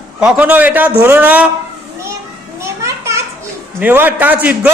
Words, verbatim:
কখনো এটা ধরো না, never touch it, never touch it.